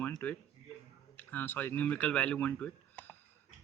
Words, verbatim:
one to it uh, sorry numerical value one to it.